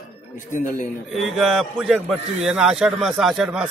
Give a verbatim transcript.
ಇಷ್ಟು ದಿನದಲ್ಲಿ ಈಗ ಪೂಜೆಗೆ ಬರ್ತೀವಿ, ಏನೋ ಆಷಾಢ ಮಾಸ ಆಷಾಢ ಮಾಸ